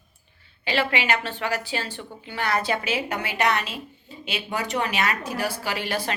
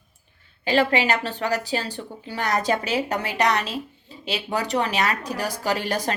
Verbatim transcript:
Hello friend, આપનું સ્વાગત છે અંશુ કુકિંગમાં। આજે આપણે ટમેટા અને એક મરચું અને આઠથી દસ કરી લસણ